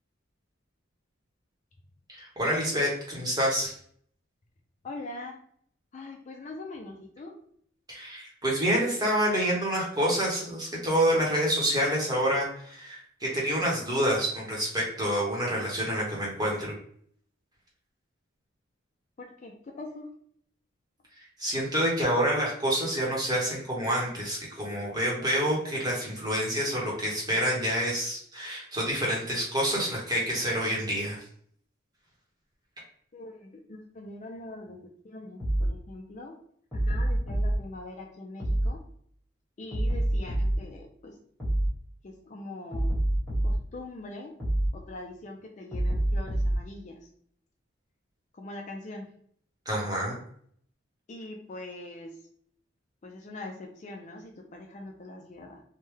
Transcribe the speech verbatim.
Hola Lisbeth, ¿cómo estás? Hola. Ay, pues más o menos. ¿Y tú? Pues bien, estaba leyendo unas cosas, más que todo en las redes sociales ahora, que tenía unas dudas con respecto a una relación en la que me encuentro. ¿Por qué? ¿Qué pasó? Siento de que ahora las cosas ya no se hacen como antes, que como veo, veo que las influencias o lo que esperan ya es, son diferentes cosas las que hay que hacer hoy en día. Que nos pelearon las religiones, por ejemplo. Acaba de entrar la primavera aquí en México y decían que, pues, que es como costumbre o tradición que te lleven flores amarillas, como la canción. Ajá. Y pues, pues es una decepción, ¿no? Si tu pareja no te las lleva.